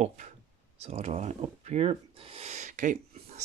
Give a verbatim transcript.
up. So I'll draw a line up here. Okay.